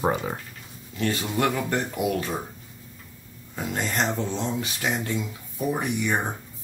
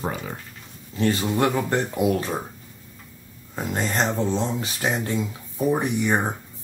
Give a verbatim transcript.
brother. He's a little bit older, and they have a long-standing forty-year